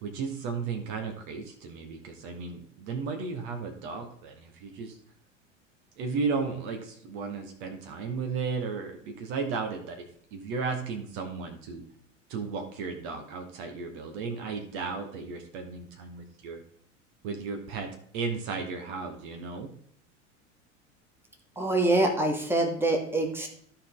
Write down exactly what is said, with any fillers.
which is something kind of crazy to me because I mean, then why do you have a dog then if you just if you don't like want to spend time with it or because I doubted that if if you're asking someone to to walk your dog outside your building, I doubt that you're spending time with your with your pet inside your house, you know? Oh yeah, I said the